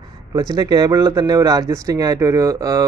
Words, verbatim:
ക്ലച്ചിൻ്റെ കേബിളിൽ തന്നെ ഒരു അഡ്ജസ്റ്റിംഗ് ആയിട്ടൊരു